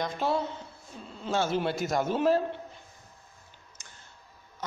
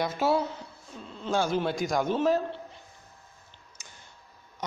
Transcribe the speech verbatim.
Αυτό, να δούμε τι θα δούμε.